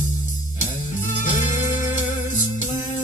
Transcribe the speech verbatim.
(no speech)